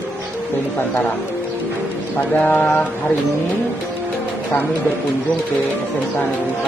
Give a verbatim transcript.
Bumi Nusantara. Pada hari ini kami berkunjung ke S M K Negeri